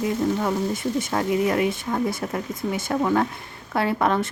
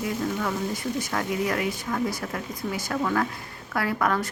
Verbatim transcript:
এই জন্য ভাবলাম যে শুধু শাকেরই, আর এই শাকের সাথে আর কিছু মেশাবো না, কারণ এই পালং